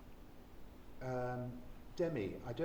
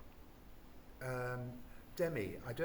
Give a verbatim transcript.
Um, Demi, I don't